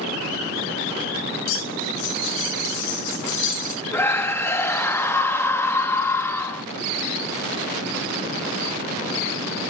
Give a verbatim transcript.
(no speech)